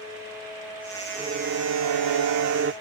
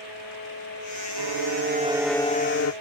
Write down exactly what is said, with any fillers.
(no speech)